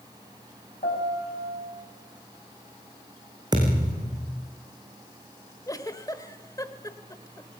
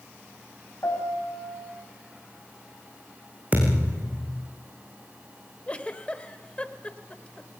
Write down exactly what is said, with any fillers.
(no speech)